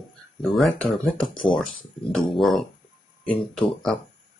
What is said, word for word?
The weather metaphors the world into a